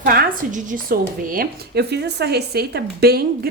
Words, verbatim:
fácil de dissolver. Eu fiz essa receita bem